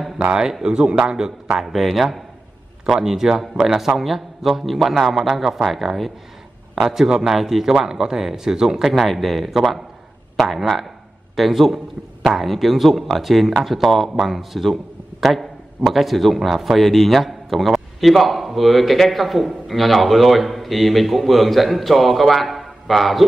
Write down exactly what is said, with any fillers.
Đấy, ứng dụng đang được tải về nhá. Các bạn nhìn chưa? Vậy là xong nhé. Rồi, những bạn nào mà đang gặp phải cái à, trường hợp này thì các bạn có thể sử dụng cách này để các bạn tải lại cái ứng dụng, tải những cái ứng dụng ở trên App Store bằng sử dụng cách bằng cách sử dụng là Face ai đi nhé. Cảm ơn các bạn. Hy vọng với cái cách khắc phục nhỏ nhỏ vừa rồi thì mình cũng vừa hướng dẫn cho các bạn và giúp